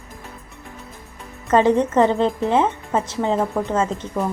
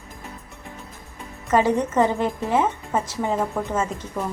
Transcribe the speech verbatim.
கடுகு, கருவேப்பிலை, பச்சை மிளகாய் போட்டு வதக்கிக்கோங்க.